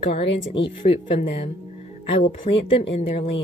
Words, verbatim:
gardens and eat fruit from them. I will plant them in their land.